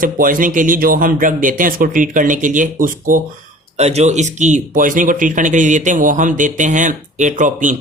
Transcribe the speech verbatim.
Poisoning के लिए जो हम ड्रग देते हैं उसको ट्रीट करने के लिए, उसको जो इसकी पॉइजनिंग को ट्रीट करने के लिए देते हैं वो हम देते हैं एट्रोपिन।